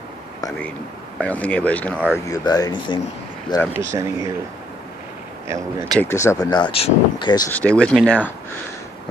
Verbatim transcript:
I mean, I don't think anybody's going to argue about anything that I'm presenting here. And we're going to take this up a notch. Okay, so stay with me now.